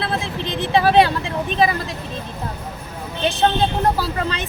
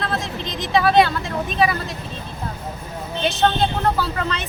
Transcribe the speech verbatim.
আমাদের ফিরিয়ে দিতে হবে, আমাদের অধিকার আমাদের ফিরিয়ে দিতে হবে। এর সঙ্গে কোনো কম্প্রোমাইজ